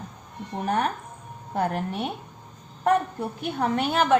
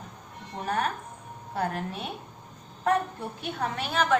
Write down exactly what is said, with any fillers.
गुणा करने पर, क्योंकि हमें यहाँ